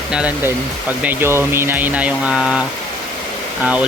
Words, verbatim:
na lang din pag medyo humina na yung uh, uh,